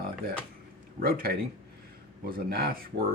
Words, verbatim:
uh, that rotating was a nice word.